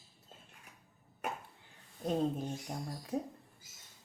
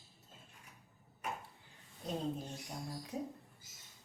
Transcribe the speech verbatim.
ഇനി ഇതിലേക്ക് നമുക്ക്